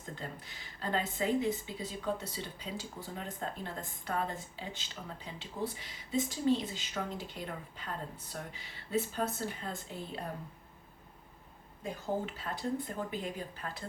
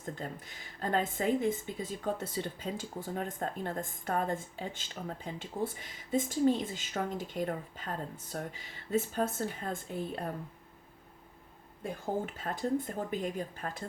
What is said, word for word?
them. And I say this because you've got the Suit of Pentacles, and notice that, you know, the star that's etched on the Pentacles. This to me is a strong indicator of patterns. So this person has a um they hold patterns, they hold behavior of patterns.